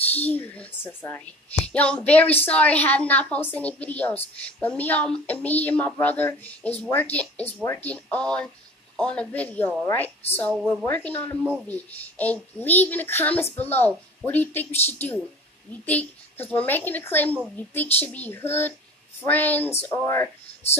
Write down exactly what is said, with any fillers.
Phew, I'm so sorry. Yo, I'm very sorry I have not posted any videos. But me, um, me and my brother is working is working on on a video, alright? So we're working on a movie. And leave in the comments below, what do you think we should do? You think, because we're making a clay movie, you think it should be Hood, Friends, or